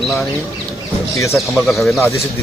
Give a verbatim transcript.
आणि P S I Khambalkar साहेब यांना आदेश